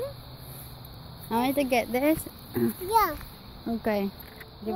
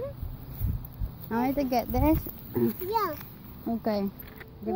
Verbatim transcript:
Want me to get this? Yeah. Okay.